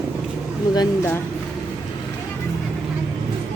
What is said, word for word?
Maganda.